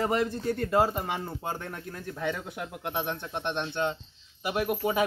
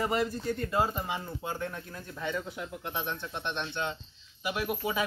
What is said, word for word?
भएपछि त्यति डर त मान्नु पर्दैन किनभने बाहिरको सर्प कता जान्छ कता जान्छ तपाईको कोठा